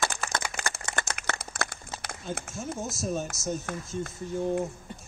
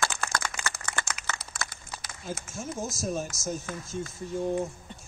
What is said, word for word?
I'd kind of also like to say thank you for your